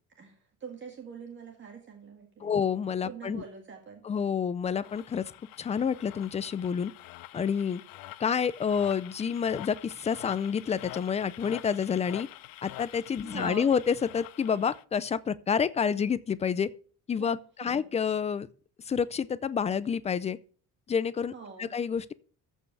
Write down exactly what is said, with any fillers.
तुमच्याशी बोलून मला फार चांगलं वाटलं. हो, मला पुन्हा पण बोलूच आपण. हो, मला पण खरंच खूप छान वाटलं तुमच्याशी बोलून आणि काय अ, जी माझा किस्सा सांगितला त्याच्यामुळे आठवणी ताज्या झाल्या आणि आता त्याची जाणीव हो. होते सतत, की बाबा कशाप्रकारे काळजी घेतली पाहिजे किंवा काय क सुरक्षितता बाळगली पाहिजे, जेणेकरून आपल्या हो. काही गोष्टी